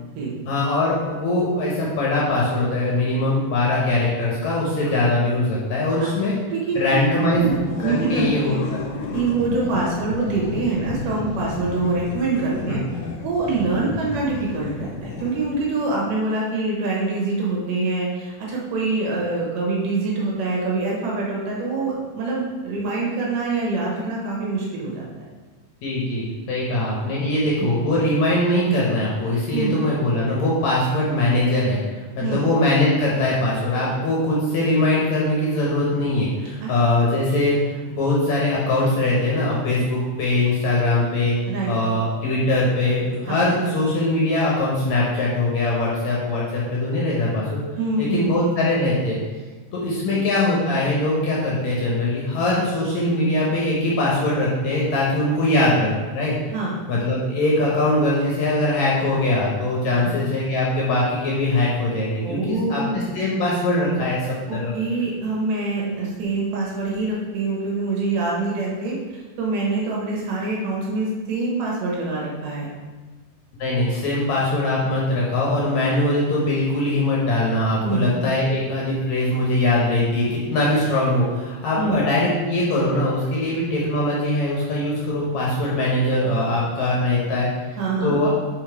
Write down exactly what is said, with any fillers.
जी। हाँ, और वो ऐसा बड़ा पासवर्ड होता है मिनिमम बारह कैरेक्टर्स का, उससे ज़्यादा भी हो सकता है और हाँ, उसमें देखिए रैंडमाइज़ म मुझे करके ये लगता है होता है। कि वो जो पासवर्ड वो देते हैं ना स्ट्रॉन्ग पासवर्ड जो वो रेकमेंड करते हैं, हुँ, वो लर्न करना डिफ़िकल्ट रहता है क्योंकि उनके जो आपने बोला कि ट्वेल्व डिजिट होते हैं। अच्छा कोई अ, कभी डिजिट होता है, कभी अल्फ़ाबेट होता है तो वो मतलब रिमाइंड करना या याद रखना काफ़ी मुश्किल हो जाता है। जी, जी, सही कहा आपने। ये देखो वो रिमाइंड नहीं करना है आपको, इसीलिए हुँ, तो मैं बोला ना वो पासवर्ड मैनेजर है। मतलब हुँ। वो मैनेज करता है पासवर्ड, आपको खुद से रिमाइंड करने की ज़रूरत नहीं है। अच्छा, अ, जैसे बहुत सारे अकाउंट्स रहते हैं ना फ़ेसबुक पे, इंस्टाग्राम पे, राइट। अ, ट्विटर पे, हाँ। हर सोशल मीडिया अकाउंट, स्नैपचैट हो गया, व्हाट्सएप व्हाट्सएप पे तो नहीं रहता पासवर्ड, हुँ, लेकिन हुँ। बहुत सारे रहते हैं। तो इसमें क्या होता है, लोग क्या करते हैं जनरली हर सोशल मीडिया पे एक ही पासवर्ड रखते हैं ताकि उनको याद रहे, राइट? हाँ, मतलब एक अकाउंट गलती से अगर हैक हो गया तो हाँ। चांसेस है कि आपके बाकी के भी हैक हो जाएँगे क्योंकि ओह! आपने सेम पासवर्ड रखा है सब तरफ। ओके, अब मैं अ, सेम पासवर्ड ही रखती हूँ क्योंकि मुझे याद नहीं रहते, तो मैंने तो अपने सारे अकाउंट्स में सेम पासवर्ड लगा रखा है। नहीं, नहीं, सेम पासवर्ड आप मत रखाओ और मैनुअल तो बिल्कुल ही मत डालना। आपको हुँ, लगता है एक आधी फ्रेज़ मुझे याद रहती है, कितना भी स्ट्रॉन्ग हो। आप हुँ, डायरेक्ट ये करो ना, उसके लिए भी टेक्नोलॉजी है, उसका यूज़ करो, पासवर्ड मैनेजर अ, आपका रहता है। हाँ, हाँ। तो